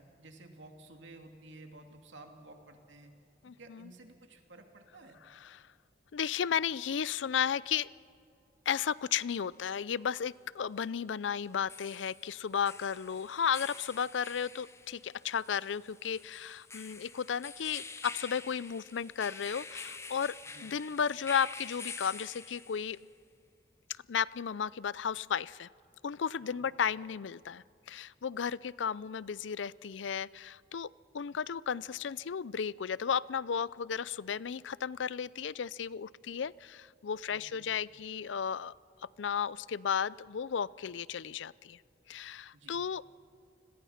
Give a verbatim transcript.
जैसे वॉक सुबह होती है, बहुत लोग शाम को वॉक करते हैं, हुँ, क्या हुँ। इनसे भी कुछ फ़र्क पड़ता है? देखिए, मैंने ये सुना है कि ऐसा कुछ नहीं होता है, ये बस एक अ, बनी-बनाई बातें हैं कि सुबह कर लो। हाँ, अगर आप सुबह कर रहे हो तो ठीक है, अच्छा कर रहे हो क्योंकि उम, एक होता है ना कि आप सुबह कोई मूवमेंट कर रहे हो और जी, दिन भर जो है आपके जो भी काम जैसे कि कोई मैं अपनी मम्मा की बात हाउसवाइफ है, उनको फिर दिन भर टाइम नहीं मिलता है। वो घर के कामों में बिज़ी रहती है, तो उनका जो कंसिस्टेंसी है वो ब्रेक हो जाता है। वो अपना वॉक वगैरह सुबह में ही ख़त्म कर लेती है, जैसे ही वो उठती है, वो फ्रेश हो जी, जाएगी अ, अपना उसके बाद वो वॉक के लिए चली जाती है। तो जी,